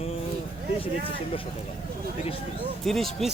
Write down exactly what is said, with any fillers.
তিরিশ পিস